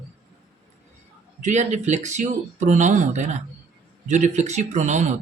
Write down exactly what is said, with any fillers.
जो यार reflexive pronoun होता है ना, जो रिफ्लेक्सिव प्रोनाउन होता है